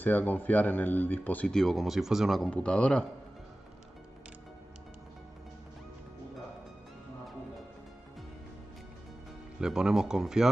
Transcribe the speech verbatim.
sea confiar en el dispositivo como si fuese una computadora. Le ponemos confiar.